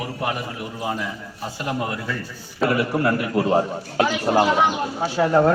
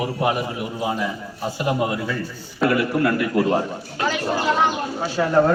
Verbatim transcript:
பொறுப்பாளர்கள் உருவான அஸ்லம் அவர்களுக்கும் நன்றி கூறுவார்கள்.